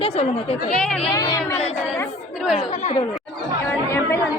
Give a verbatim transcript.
சொல்லுங்க. திருவள்ளூர். திருவள்ளூர். என் பேர் வந்து